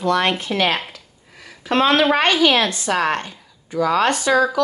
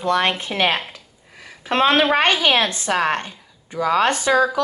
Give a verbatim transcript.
line connect. Come on the right hand side, draw a circle.